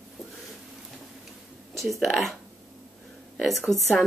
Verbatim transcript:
which is there. It's called Sand